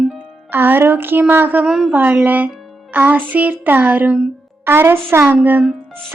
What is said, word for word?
ஆரோக்கியமாகவும் வாழ ஆசீர் தாரும். அரசாங்கம்